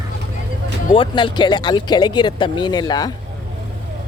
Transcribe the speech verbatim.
ಬೋಟ್ನಲ್ಲಿ ಕೆಳ ಅಲ್ಲಿ ಕೆಳಗಿರುತ್ತೆ ಮೀನೆಲ್ಲ.